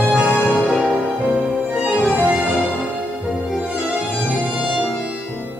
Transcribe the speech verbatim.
(no speech)